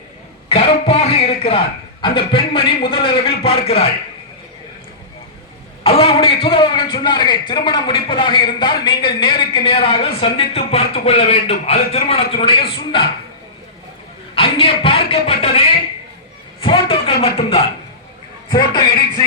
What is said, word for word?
கருப்பாக இருக்கிறார். அந்த பெண்மணி முதலிரவில் பார்க்கிறாள். அல்லாஹ்வுடைய தூதர் அவர்கள் சொன்னார்கள், திருமணம் முடிப்பதாக இருந்தால் நீங்கள் நேருக்கு நேராக சந்தித்து பார்த்துக் கொள்ள வேண்டும். அது திருமணத்தினுடைய சுன்னா. அங்கே பார்க்கப்பட்டதே போட்டோக்கள் மட்டும்தான். Photo edit